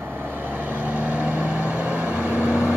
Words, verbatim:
(no speech)